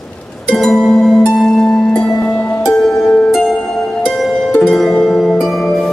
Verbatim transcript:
(no speech)